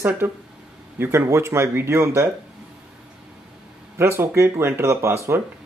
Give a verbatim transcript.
setup. You can watch my video on that. Press OK to enter the password.